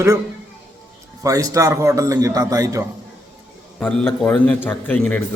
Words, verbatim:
ഒരു five star ഹോട്ടലിലും കിട്ടാത്ത item. നല്ല കുഴഞ്ഞ ചക്ക ഇങ്ങനെ എടുക്കുക.